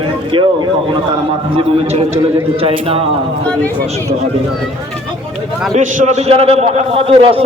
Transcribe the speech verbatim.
কেউ কখনো তার মাতৃভূমি ছেড়ে চলে যেতে চায় না, খুবই কষ্ট হবে। বিশ্বনবী জনাবে মুহাম্মদুর রাসূল